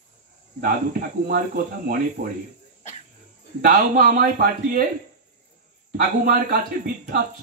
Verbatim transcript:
दादू ठाकुमार कथा मने पड़े। दाओ मा आमाय पाठिए ठाकुमार काछे विद्याश्रम